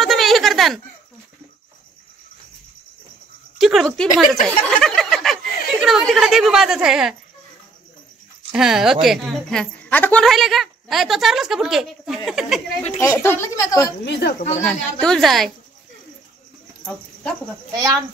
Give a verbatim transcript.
तुम्ही हे करता तिकडे बघ, ते बी माझंच आहे. तिकडे बघ, तिकडे ते बी माझंच आहे. हा ओके. हा आता कोण राहिले का? तो चारलास का बुटके? तू जाय.